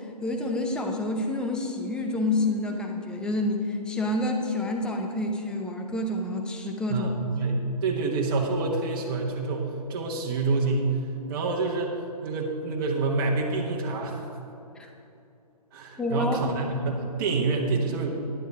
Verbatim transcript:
有一种就是小时候去那种洗浴中心的感觉，就是你洗完个洗完澡，你可以去玩各种，然后吃各种。嗯，对对对对，小时候我特别喜欢去这种这种洗浴中心，然后就是那个那个什么买杯冰红茶，对，然后然后躺在那个电影院电视上面